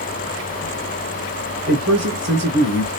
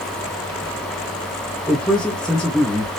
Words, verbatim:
A pleasant sense of relief